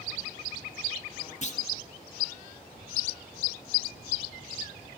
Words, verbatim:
(no speech)